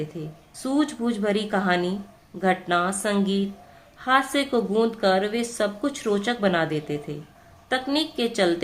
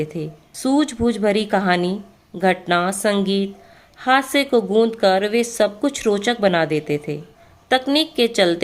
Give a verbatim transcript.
थे। सूझबूझ भरी कहानी, घटना, संगीत, हास्य को गूंद कर वे सब कुछ रोचक बना देते थे। तकनीक के चलते